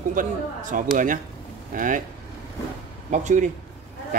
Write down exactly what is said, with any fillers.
cũng vẫn xỏ vừa nhá. Đấy. Bóc chữ đi.